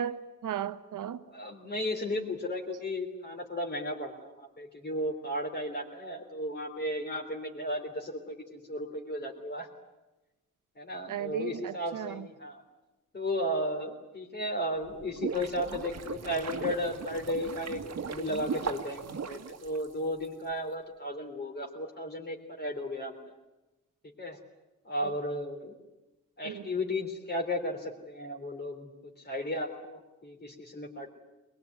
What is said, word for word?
हाँ हाँ। अ, मैं ये इसलिए पूछ रहा हूँ क्योंकि खाना थोड़ा महंगा पड़ता है वहाँ पे, क्योंकि वो पहाड़ का इलाका है, तो वहाँ पे यहाँ पे मिलने वाली दस रुपए की चीज सौ रुपए की हो जाती है वहाँ, है ना, अरे तो इस हिसाब अच्छा। से ही हाँ। तो अ, ठीक है, अ, इसी के हिसाब से देखें तो फाइव हंड्रेड पर डे का एक शेड्यूल लगा के चलते हैं पूरे पे, तो दो दिन का होगा तो थाउजेंड वो हो गया, फोर थाउजेंड एक पर ऐड हो गया हमारा। ठीक है। और हम्म। एक्टिविटीज क्या क्या कर सकते हैं वो लोग, कुछ आइडिया आपको कि किस किस में पार्ट